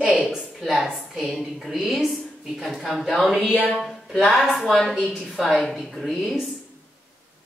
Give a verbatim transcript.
x plus ten degrees. We can come down here, plus one hundred eighty-five degrees.